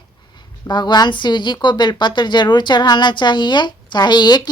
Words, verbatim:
भगवान शिव जी को बेलपत्र ज़रूर चढ़ाना चाहिए, चाहे एक